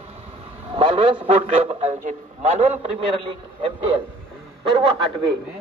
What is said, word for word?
Malvan sport club आयोजित Malvan premier league F P L पर्व आठवे